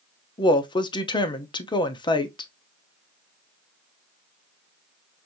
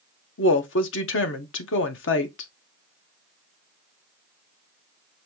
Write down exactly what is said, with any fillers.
Wolf was determined to go and fight.